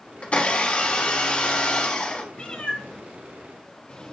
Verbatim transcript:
(no speech)